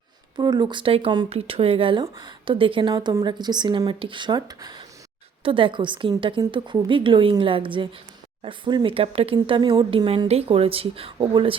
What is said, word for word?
পুরো লুকসটাই কমপ্লিট হয়ে গেল। তো দেখে নাও তোমরা কিছু সিনেম্যাটিক শট। তো দেখো স্কিনটা কিন্তু খুবই গ্লোয়িং লাগছে, আর ফুল মেকআপটা কিন্তু আমি ওর ডিম্যান্ডেই করেছি। ও বলেছে